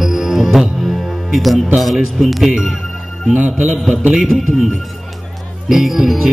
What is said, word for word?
అబ్బా, ఇదంతా ఆలోచిస్తుంటే నా తల బద్దలైపోతుంది. నీ కొంచెం